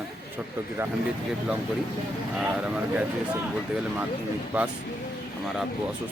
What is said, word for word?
ছোট্ট গ্রাহান্ডি থেকে বিলং করি, আর আমার গ্র্যাজুয়েশন বলতে গেলে মাধ্যমিক পাস। আমার আব্বু অসুস্থ,